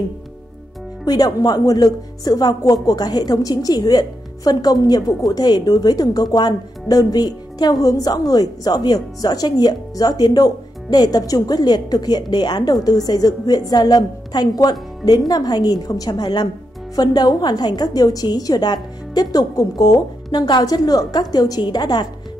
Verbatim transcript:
Huy động mọi nguồn lực, sự vào cuộc của cả hệ thống chính trị huyện, phân công nhiệm vụ cụ thể đối với từng cơ quan, đơn vị theo hướng rõ người, rõ việc, rõ trách nhiệm, rõ tiến độ để tập trung quyết liệt thực hiện đề án đầu tư xây dựng huyện Gia Lâm thành quận đến năm hai nghìn không trăm hai mươi lăm. Phấn đấu hoàn thành các tiêu chí chưa đạt, tiếp tục củng cố, nâng cao chất lượng các tiêu chí đã đạt,